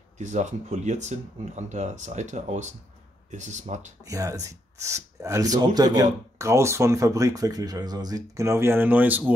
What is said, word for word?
die Sachen poliert sind und an der Seite außen ist es matt. Ja, es sieht als ob der Graus von Fabrik wirklich, also sieht genau wie eine neues Uhr.